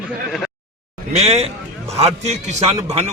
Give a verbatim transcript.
मैं भारतीय किसान भाइयों